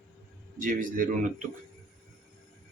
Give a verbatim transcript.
Cevizleri unuttuk.